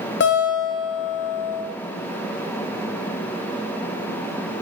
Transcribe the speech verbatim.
(no speech)